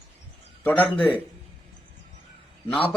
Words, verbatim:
தொடர்ந்து நாற்பது